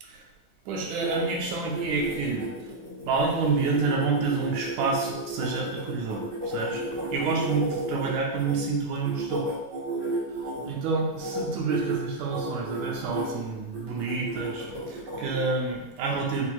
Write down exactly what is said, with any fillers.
Pois, a, a minha questão aqui é que, para além do ambiente, era bom ter um espaço que seja acolhedor, percebes? Eu gosto muito de trabalhar quando me sinto bem onde estou. Então, se tu vês que as instalações até são assim bonitas, que hum, a água tem